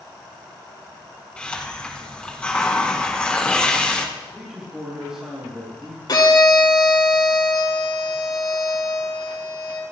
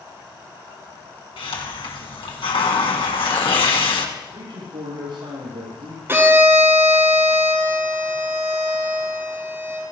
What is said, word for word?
Thank you for your sound, Becky.